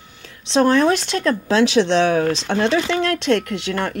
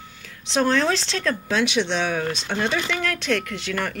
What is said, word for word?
So I always take a bunch of those. Another thing I take, because you know,